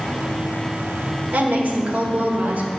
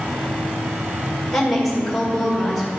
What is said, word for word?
That makes him Caldwell Master.